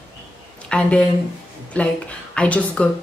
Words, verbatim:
and then like I just got